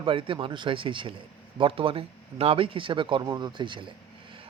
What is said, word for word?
বাড়িতে মানুষ হয় সেই ছেলে, বর্তমানে নাবিক হিসেবে কর্মরত সেই ছেলে।